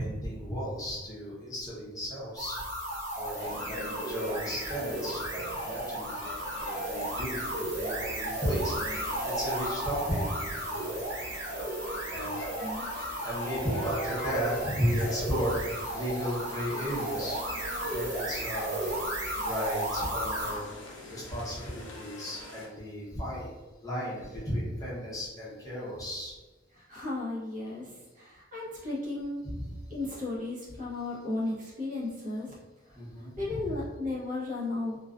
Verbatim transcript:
painting walls to installing cells or even visualize planets of energy or beautiful in place. It's a rich topic. And, and maybe after that we explore legal gray areas where it's uh, rights, honor, responsibilities, and the fine line between fairness and chaos. Ah, yes. And speaking in stories from our own experiences, Mhm. we will n- never run out